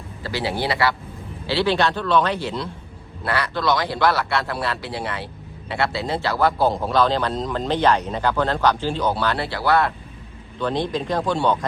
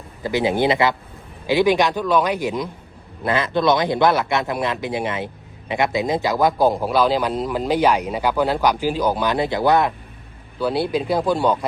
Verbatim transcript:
จะเป็นอย่างนี้นะครับอันนี้เป็นการทดลองให้เห็นนะฮะทดลองให้เห็นว่าหลักการทำงานเป็นยังไงนะครับแต่เนื่องจากว่ากล่องของเราเนี่ยมันมันไม่ใหญ่นะครับเพราะนั้นความชื้นที่ออกมาเนื่องจากว่าตัวนี้เป็นเครื่องพ่นหมอก